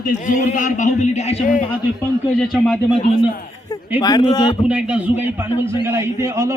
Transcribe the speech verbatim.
जोरदार बाहुबली आयशा आपण पाहतोय पंकजाच्या माध्यमातून एक पुन्हा एकदा जुगाई पानवल संघाला इथे